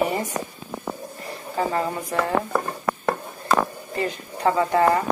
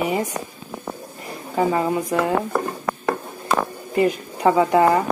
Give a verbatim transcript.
qaymağımızı bir tavada